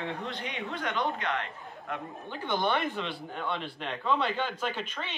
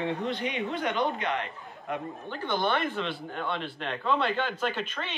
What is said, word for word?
Who's he? Who's that old guy? Um, look at the lines of his, on his neck. Oh my God, it's like a tree.